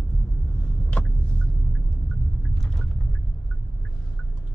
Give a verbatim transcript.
(no speech)